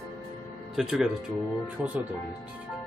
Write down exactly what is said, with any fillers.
저쪽에도 쭉 효소들이